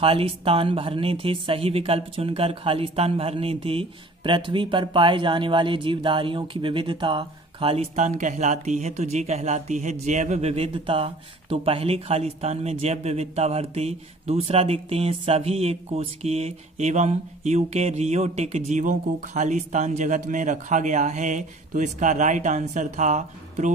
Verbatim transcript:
खालिस्तान भरने थे। सही विकल्प चुनकर खालिस्तान भरने थे। पृथ्वी पर पाए जाने वाले जीवधारियों की विविधता खालिस्तान कहलाती है, तो ये कहलाती है जैव विविधता। तो पहले खालिस्तान में जैव विविधता भरते। दूसरा देखते हैं, सभी एक कोशिकीय एवं यूकेरियोटिक जीवों को खालिस्तान जगत में रखा गया है, तो इसका राइट आंसर था